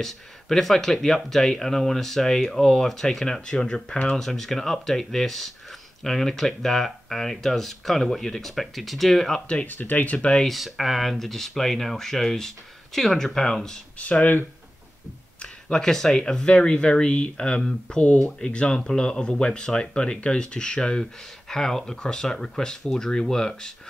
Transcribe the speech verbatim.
this. But if I click the update and I want to say, oh, I've taken out two hundred pounds, I'm just going to update this. I'm going to click that, and it does kind of what you'd expect it to do. It updates the database, and the display now shows two hundred pounds. So, like I say, a very, very um, poor example of a website, but it goes to show how the cross-site request forgery works.